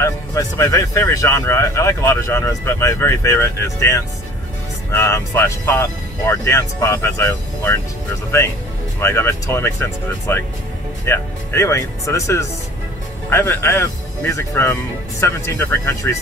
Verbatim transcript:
I, so my favorite genre, I, I like a lot of genres, but my very favorite is dance um, slash pop, or dance pop, as I learned there's a vein. I'm like, that totally makes sense, because it's like, yeah. Anyway, so this is, I have, a, I have music from seventeen different countries.